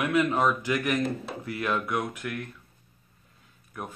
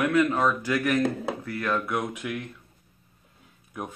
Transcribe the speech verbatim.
Women are digging the uh, goatee. Go